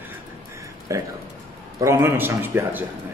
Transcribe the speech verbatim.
Ecco, però noi non siamo in spiaggia.